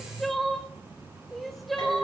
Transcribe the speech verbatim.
Stop! Stop!